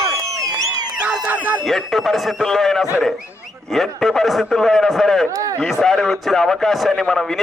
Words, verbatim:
ఎట్టి పరిస్థితుల్లో అయినా సరే ఎట్టి పరిస్థితుల్లో అయినా సరే ఈసారి వచ్చిన అవకాశాన్ని మనం విని